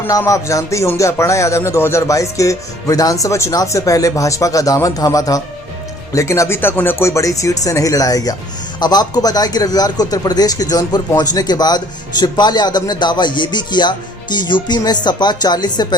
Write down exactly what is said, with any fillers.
नाम आप जानते ही होंगे। अपर्णा यादव ने दो हज़ार बाईस के विधानसभा चुनाव से पहले भाजपा का दामन थामा था, लेकिन अभी तक उन्हें कोई बड़ी सीट से नहीं लड़ाया गया। अब आपको बताएं कि रविवार को उत्तर प्रदेश के जौनपुर पहुंचने के बाद शिवपाल यादव ने दावा ये भी किया कि यूपी में सपा चालीस से